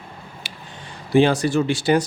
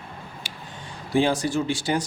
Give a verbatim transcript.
तो यहाँ से जो डिस्टेंस